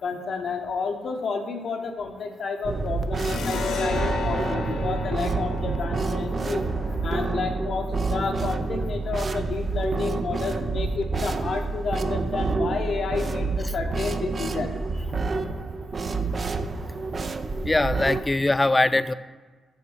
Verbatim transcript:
concern, and also solving for the complex type of problems like crisis problem because the lack of the transparency and lack of the complex nature of the deep learning models make it the hard to the understand why A I makes a certain decision. Yeah, like you, you have added